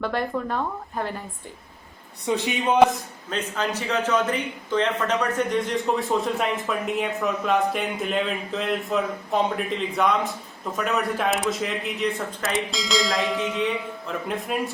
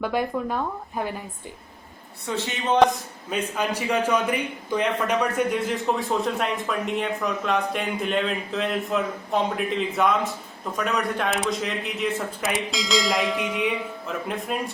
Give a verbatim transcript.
Bye-bye for now. Have a nice day. So she was Miss Anshika Chaudhary. तो यार फटाफट से जिस जिसको भी सोशल साइंस पढ़नी है for class tenth eleven twelve for competitive exams, तो फटाफट से चैनल को शेयर कीजिए, सब्सक्राइब कीजिए, लाइक कीजिए और अपने फ्रेंड्स